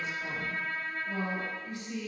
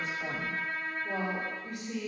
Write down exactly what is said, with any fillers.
Well, you see,